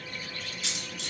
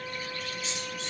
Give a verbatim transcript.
(no speech)